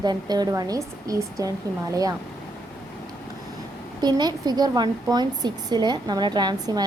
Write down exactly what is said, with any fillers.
Then third one is Eastern Himalaya. പിന്നെ figure one point സിക്സിൽ നമ്മുടെ ട്രാൻസ് ഹിമാലയൻ